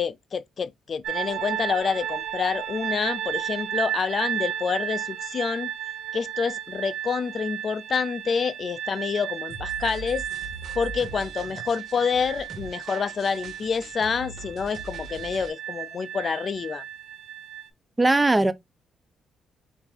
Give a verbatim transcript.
que, que, que tener en cuenta a la hora de comprar una. Por ejemplo, hablaban del poder de succión, que esto es recontra importante y está medido como en pascales, porque cuanto mejor poder, mejor va a ser la limpieza, si no es como que medio que es como muy por arriba. Claro.